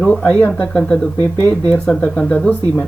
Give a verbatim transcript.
I ಅಂತಕ್ಕಂಥದ್ದು ಪೇಪೆ, there's ಅಂತಕ್ಕಂಥದ್ದು ಸೀಮೆ.